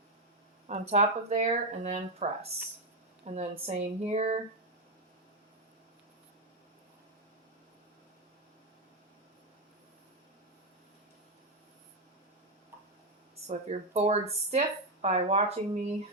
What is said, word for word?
on top of there and then press. And then same here. So if your board's stiff by watching me